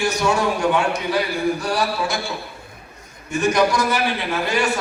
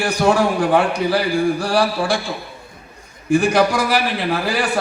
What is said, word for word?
உங்க வாழ்க்கையில இது இதுதான் தொடக்கம். இதுக்கப்புறம் தான் நீங்க நிறைய